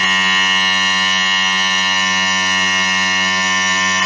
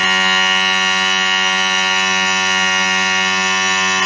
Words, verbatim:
(no speech)